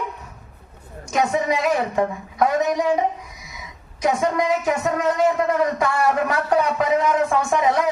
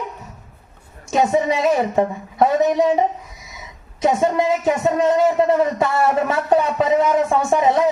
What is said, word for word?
ಕೆಸರಿನಾಗ ಇರ್ತದ. ಹೌದಾ ಇಲ್ಲ ಹೇಳ್ರಿ? ಕೆಸರಿನಾಗ ಕೆಸರಿನೊಳಗೆ ಇರ್ತದ. ಅದ್ರ ತಾ ಅದ್ರ ಮಕ್ಕಳ ಪರಿವಾರ ಸಂಸಾರ ಎಲ್ಲ